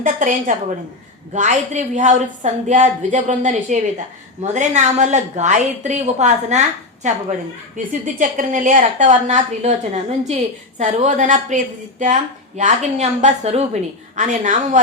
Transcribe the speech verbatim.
అంతత్రయం చెప్పబడింది. గాయత్రి విహావృతి సంధ్య ద్విజ బృంద నిషేవిత మొదలైన నామాల్లో గాయత్రి ఉపాసన చెప్పబడింది. విశుద్ధి చక్ర నిలయ రక్తవర్ణ త్రిలోచన నుంచి సర్వోధన ప్రీత యాగిన్యంబ స్వరూపిణి అనే నామం